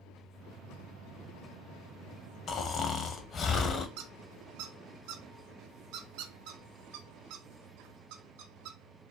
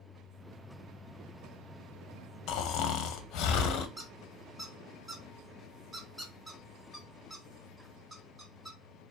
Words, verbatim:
(no speech)